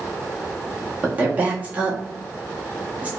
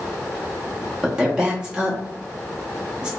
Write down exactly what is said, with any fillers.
with their backs up,